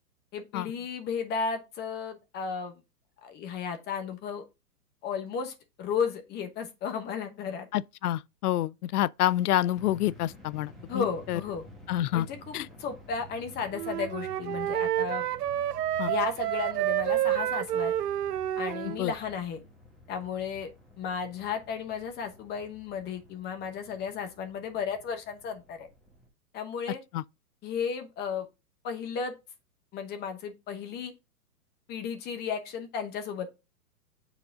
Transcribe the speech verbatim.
हे हां. पिढी भेदाचं अ, ह्याचा अनुभव अल्मोस्ट रोज येत असतो आम्हाला घरात. अच्छा. हो. राहता म्हणजे अनुभव घेत असता म्हणा तुम्ही हो, तर हो. हां, हां. म्हणजे खूप सोप्या आणि साध्या-साध्या गोष्टी म्हणजे आता हां. या सगळ्यांमध्ये मला सहा सासवा आहेत आणि मी बरं. लहान आहे. त्यामुळे माझ्यात आणि माझ्या सासूबाईंमध्ये किंवा माझ्या सगळ्या सासवांमध्ये बऱ्याच वर्षांचं अंतर आहे. त्यामुळे अच्छा. हे अ, पहिलंच म्हणजे माझी पहिली पिढीची रिएक्शन त्यांच्यासोबत